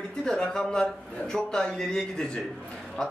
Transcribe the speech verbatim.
gitti de rakamlar çok daha ileriye gidecek.